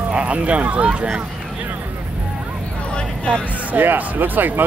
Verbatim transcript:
I'm going for a drink. That's so yeah, it looks like most